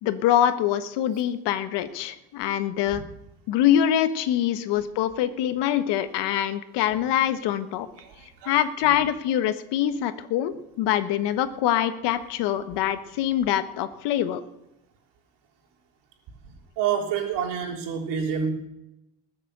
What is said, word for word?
The broth was so deep and rich, and the Gruyere cheese was perfectly melted and caramelized on top. I have tried a few recipes at home, but they never quite capture that same depth of flavor. Uh, French onion soup is